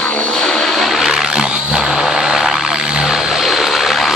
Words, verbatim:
(no speech)